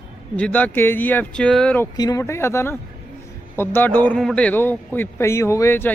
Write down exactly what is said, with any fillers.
ਜਿੱਦਾਂ ਕੇ ਜੀ ਐਫ 'ਚ ਰੋਕੀ ਨੂੰ ਮਟਿਆ ਤਾ ਨਾ, ਉੱਦਾਂ ਡੋਰ ਨੂੰ ਮਟੇ ਦਿਓ, ਕੋਈ ਪਈ ਹੋਵੇ ਚਾਹੇ